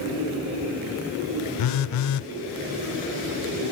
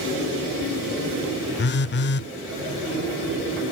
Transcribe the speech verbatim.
(no speech)